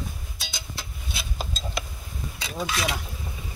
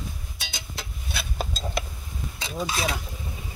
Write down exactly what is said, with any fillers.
ஓகேண்ணா.